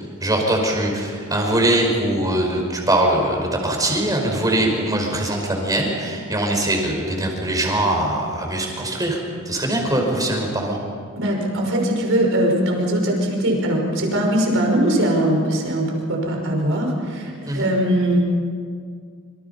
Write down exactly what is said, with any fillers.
Genre toi tu un volet où euh, tu parles de ta partie, un autre volet où moi je présente la mienne, et on essaie de- d'aider un peu les gens à, à mieux se construire. Ce serait bien quoi, professionnellement parlant. Ben, en fait, si tu veux, euh, dans mes autres activités, alors c'est pas un oui, c'est pas un non, c'est un, c'est un pourquoi pas avoir. Mhm. Euh,